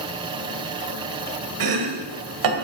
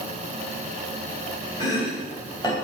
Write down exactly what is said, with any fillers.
(no speech)